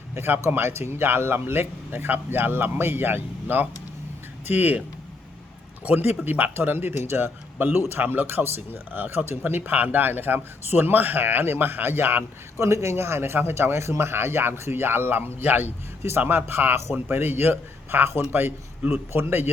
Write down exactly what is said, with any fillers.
นะครับก็หมายถึงยานลำเล็กนะครับยานลำไม่ใหญ่เนาะที่คนที่ปฏิบัติเท่านั้นที่ถึงจะบรรลุธรรมแล้วเข้าถึงเข้าถึงพระนิพพานได้นะครับส่วนมหาเนี่ยมหายานก็นึกง่ายๆนะครับให้จำง่ายคือมหายานคือยานลำใหญ่ที่สามารถพาคนไปได้เยอะพาคนไปหลุดพ้นได้เยอะ